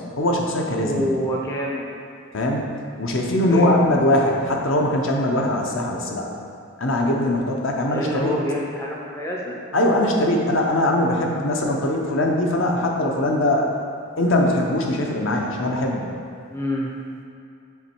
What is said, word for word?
هو شخصيه كاريزما، هو جامد فاهم، وشايفين ان هو اجمد واحد حتى لو هو ما كانش اجمد واحد على الساحه، بس لا انا عاجبني المحتوى بتاعك يا عم، انا اشتريت ايوه انا اشتريت انا انا يا عم بحب مثلا طريقه فلان دي، فانا حتى لو فلان ده انت ما بتحبوش مش هيفرق معايا عشان انا بحبه. امم